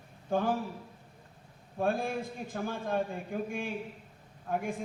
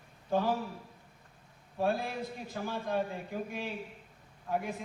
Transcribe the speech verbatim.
तो हम पहले उसकी क्षमा चाहते हैं, क्योंकि आगे से